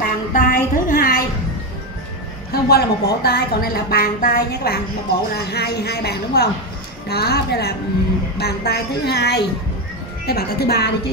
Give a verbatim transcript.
Bàn tay thứ hai, hôm qua là một bộ tay, còn đây là bàn tay nha các bạn. Một bộ là hai hai bàn đúng không? Đó, đây là bàn tay thứ hai, cái bàn tay thứ ba đi chứ.